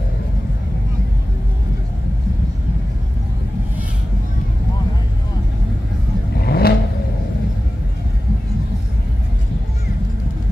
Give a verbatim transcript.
(no speech)